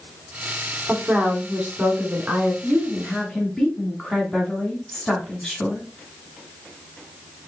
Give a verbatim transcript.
A frown which spoke of an ire. "You can have him beaten," cried Beverly, stopping short.